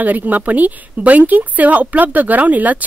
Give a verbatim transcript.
नागरिकमा पनि बैंकिङ सेवा उपलब्ध गराउने लक्ष्य